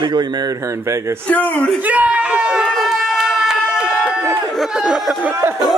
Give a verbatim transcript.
legally married her in Vegas. Dude! Yeah!